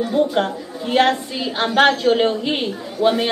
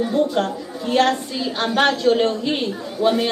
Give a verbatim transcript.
Kumbuka kiasi ambacho leo hii wame